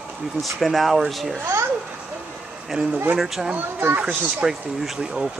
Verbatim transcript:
You can spend hours here. And in the wintertime, during Christmas break, they usually open.